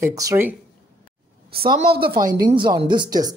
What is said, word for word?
X-ray. Some of the findings on this test.